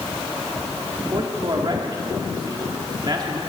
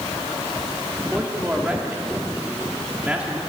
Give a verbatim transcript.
Foot to our right knee. Matching